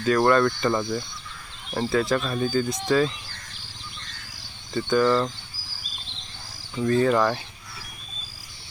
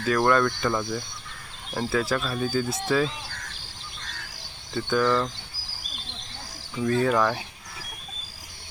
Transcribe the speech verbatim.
देवळा विठ्ठलाचं आहे आणि त्याच्या खाली ते दिसतंय तिथं विहीर आहे